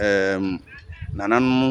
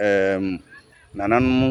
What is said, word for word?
নানান